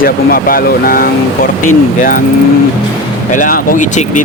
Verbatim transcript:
Siya pumapalo ng fourteen, kaya kailangan kong i-check dito